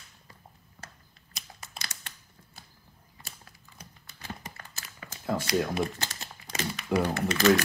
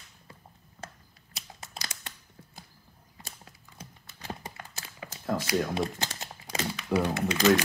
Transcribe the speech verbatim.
Can't see it on the uh, on the grid.